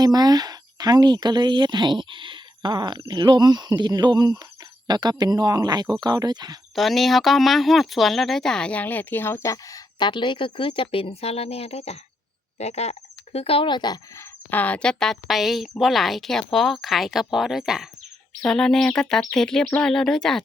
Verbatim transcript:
มาทั้งนี้ก็เลยเฮ็ดให้อ่าลมดินลมแล้วก็เป็นนองหลายกว่าเก่าด้วยจ้ะตอนนี้เขาก็มาฮอดสวนแล้วด้วยจ้ะอย่างแรกที่เขาจะตัดเลยก็คือจะเป็นสะระแหน่ด้วยจ้ะแต่ก็คือเก่าแล้วจ้ะอ่าจะตัดไปบ่หลายแค่พอขายก็พอด้วยจ้ะสะระแหน่ก็ตัดเสร็จเรียบร้อยแล้วด้วยจ้ะ